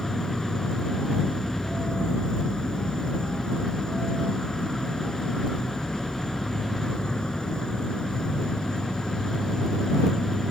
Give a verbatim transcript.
(no speech)